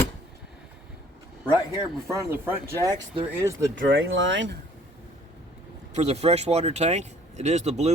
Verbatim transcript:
Right here in front of the front jacks, there is the drain line for the freshwater tank. It is the blue